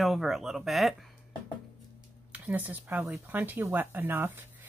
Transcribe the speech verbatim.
over a little bit. And this is probably plenty wet enough